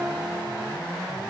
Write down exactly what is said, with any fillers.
(no speech)